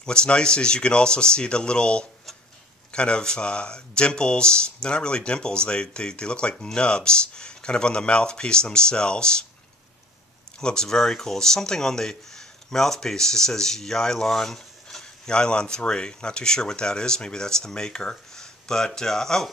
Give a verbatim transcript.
What's nice is you can also see the little kind of uh, dimples. They're not really dimples, they, they, they look like nubs kind of on the mouthpiece themselves. Looks very cool. It's something on the mouthpiece. It says Yylon, Yylon three. Not too sure what that is. Maybe that's the maker. But, uh, oh,